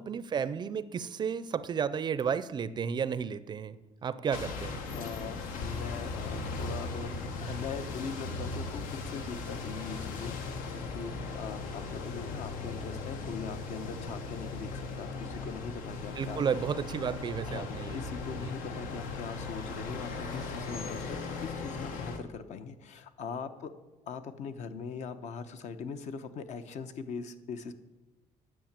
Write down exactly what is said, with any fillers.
अपनी फैमिली में किससे सबसे ज़्यादा ये एडवाइस लेते हैं या नहीं लेते हैं? आप क्या करते हैं? अ, मैं थोड़ा तो मैं बिलीव करता हूँ तो खुद से देखना चाहिए मुझे कि अ, आपका जो है आपके इंटरेस्ट है, कोई आपके अंदर झाँक के नहीं देख सकता, किसी को नहीं पता कि आप क्या बिल्कुल, बहुत अच्छी बात कही वैसे आपने ये। किसी को नहीं पता कि आप क्या सोच रहे हो, आपको किस चीज़ में इंटरेस्ट है, किस चीज़ में आप बेहतर कर पाएँगे। आप आप अपने घर में या बाहर सोसाइटी में सिर्फ़ अपने एक्शंस के बेस बेसिस